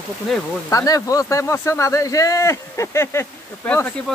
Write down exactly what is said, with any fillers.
Um pouco nervoso. Tá, né? Nervoso, tá emocionado aí, gente. Eu peço aqui